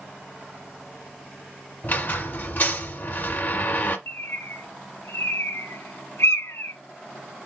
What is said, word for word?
(no speech)